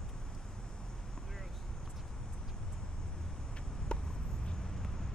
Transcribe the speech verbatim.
(no speech)